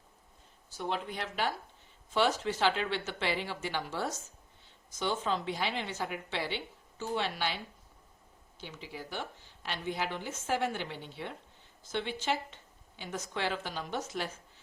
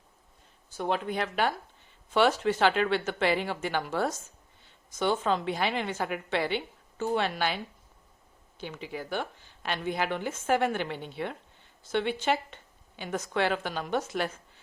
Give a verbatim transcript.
So what we have done? First we started with the pairing of the numbers. So from behind, when we started pairing, two and nine came together and we had only seven remaining here. So we checked in the square of the numbers, left,